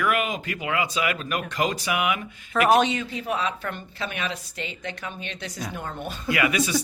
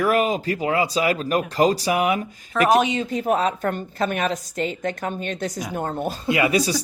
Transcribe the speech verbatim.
zero. People are outside with no yeah. coats on. For it, all you people out from coming out of state that come here, this is yeah. normal. Yeah, this is